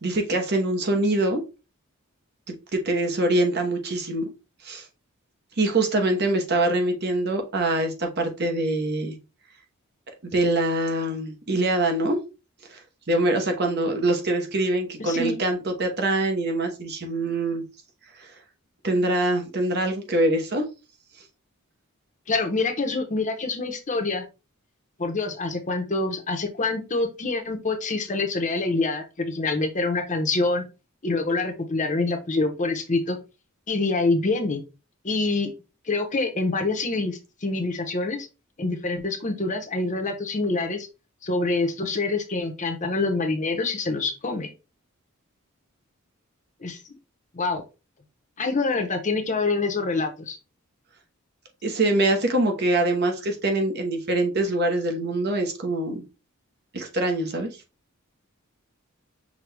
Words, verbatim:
dice que hacen un sonido que, que te desorienta muchísimo. Y justamente me estaba remitiendo a esta parte de, de la Ilíada, ¿no? De Homero, o sea, cuando los que describen que con sí. el canto te atraen y demás, y dije, mmm, ¿tendrá, ¿tendrá algo que ver eso? Claro, mira que, es, mira que es una historia, por Dios, ¿hace, cuántos, ¿hace cuánto tiempo existe la historia de la Ilíada? Que originalmente era una canción y luego la recopilaron y la pusieron por escrito, y de ahí viene. Y creo que en varias civilizaciones, en diferentes culturas, hay relatos similares sobre estos seres que encantan a los marineros y se los comen. Es, wow, algo de verdad tiene que haber en esos relatos. Se me hace como que además que estén en, en diferentes lugares del mundo es como extraño, ¿sabes?